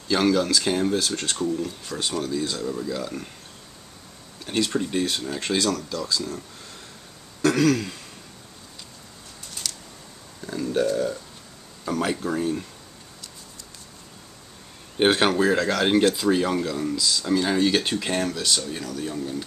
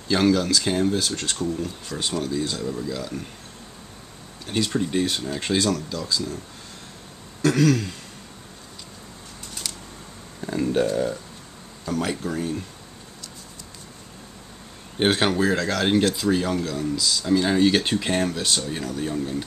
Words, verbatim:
Young Guns canvas, which is cool. First one of these I've ever gotten. And he's pretty decent, actually. He's on the Ducks now. And uh, a Mike Green. It was kind of weird. I got I didn't get three Young Guns. I mean, I know you get two canvas, so you know the Young Gun